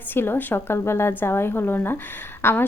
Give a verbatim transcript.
ছিল, সকালবেলা যাওয়াই হলো না। আমার